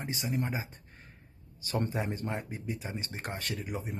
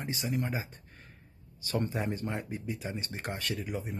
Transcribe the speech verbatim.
this animal that sometimes it might be bitterness because she did love him